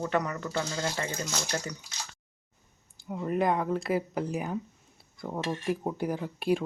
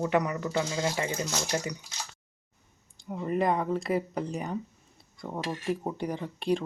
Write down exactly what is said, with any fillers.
ಊಟ ಮಾಡಿಬಿಟ್ಟು ಹನ್ನೆರಡು ಗಂಟೆ ಆಗಿದೆ, ಮಲ್ಕೋತೀನಿ. ಒಳ್ಳೆ ಹಾಗಲಕಾಯಿ ಪಲ್ಯ. ಸೊ ರೊಟ್ಟಿ ಕೊಟ್ಟಿದ್ದಾರೆ, ಅಕ್ಕಿ ರೊಟ್ಟಿ.